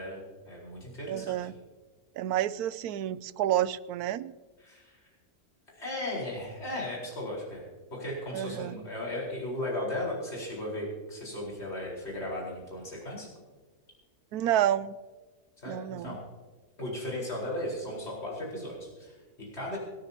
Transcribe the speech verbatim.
É muito interessante. É mais assim, psicológico, né? É, é, é psicológico, é. Porque é como se fosse um. Aham. É, é- e o legal dela, você chegou a ver, você soube que ela é- foi gravada em plano de sequência? Não, não, Sério? não. Então, o diferencial dela é esse, são só quatro episódios. E cada